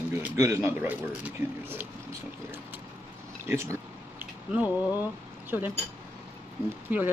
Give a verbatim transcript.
Good, good is not the right word. You can't use that. It's not there. It's. No, show them. Hmm?